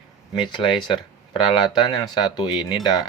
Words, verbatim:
meat slicer. Peralatan yang satu ini da